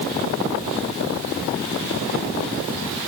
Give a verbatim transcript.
(no speech)